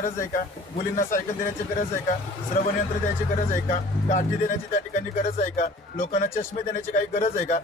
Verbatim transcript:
गरज आहे का? मुलींना सायकल देण्याची गरज आहे का? श्रवण यंत्र द्यायची गरज आहे का? काठी देण्याची त्या ठिकाणी गरज आहे का? लोकांना चष्मे देण्याची काही गरज आहे का?